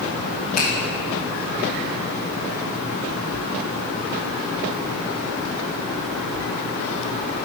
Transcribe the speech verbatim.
(no speech)